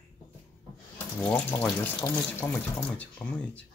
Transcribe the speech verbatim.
Во, молодец. Помыть, помыть, помыть, помыть.